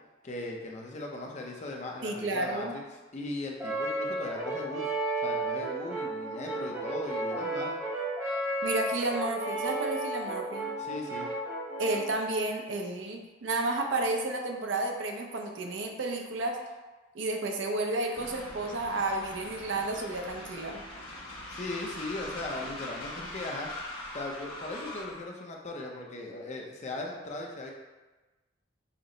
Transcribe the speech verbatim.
que, que no sé si lo conoces, él hizo de Ma- en la Sí, película de claro. Matrix, y el tipo incluso todavía coge bus, o sea, coge bus y metro y todo, y es normal. Mira, Cillian Murphy. ¿Sabes cuál es Cillian Murphy? Sí, sí. Él también, él nada más aparece en la temporada de premios cuando tiene películas y después se vuelve a ir con su esposa a vivir en Irlanda su vida tranquila. Sí, sí, o sea, literalmente es que, ajá, o sea, yo- por eso que yo quiero ser un actor ya, porque eh, se ha demostrado y se ha